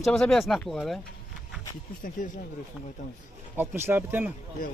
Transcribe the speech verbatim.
Necha bo'lsa berasiz naqd pulga? yetmishdan kelishamiz, biriksin aytamiz. oltmishlar bitami? Yo'q.